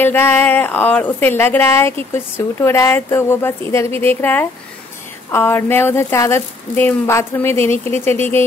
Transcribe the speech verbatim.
खेल रहा है और उसे लग रहा है कि कुछ शूट हो रहा है, तो वो बस इधर भी देख रहा है। और मैं उधर चादर बाथरूम में देने के लिए चली गई।